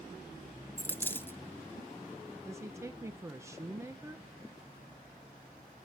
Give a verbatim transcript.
Does he take me for a shoemaker?